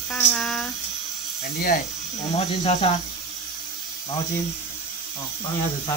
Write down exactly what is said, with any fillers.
放啊！很厉害，用毛巾擦擦，毛巾，哦，帮牙齿擦。